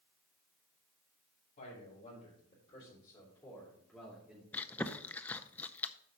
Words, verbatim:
Why, no wonder that persons so poor and dwelling in